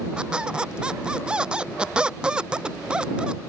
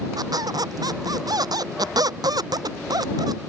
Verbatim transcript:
(no speech)